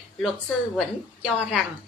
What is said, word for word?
Luật sư Vĩnh cho rằng